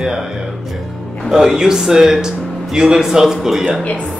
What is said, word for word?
Yeah, yeah, okay. Uh, you said you were in South Korea. Yes.